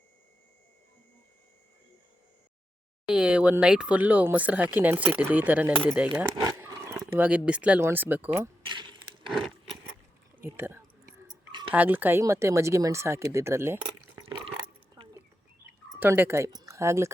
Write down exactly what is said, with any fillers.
ಒಂದು night full ಮೊಸರು ಹಾಕಿ ನೆನೆಸಿಟ್ಟಿದ್ದು, ಈ ಥರ ನೆಂದಿದೆ. ಈಗ ಇವಾಗ ಇದು ಬಿಸಿಲಲ್ಲಿ ಒಣಸ್ಬೇಕು. ಈ ಥರ ಹಾಗಲಕಾಯಿ ಮತ್ತು ಮಜ್ಜಿಗೆ ಮೆಣಸು ಹಾಕಿದ್ದು ಇದರಲ್ಲಿ. ತೊಂಡೆಕಾಯಿ ಹಾಗಲಕಾಯಿ